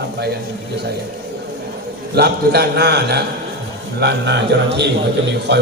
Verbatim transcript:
ไปยังที่จะใส่รับอยู่ด้านหน้านะด้านหน้าเจ้าหน้าที่เขาจะมีคอย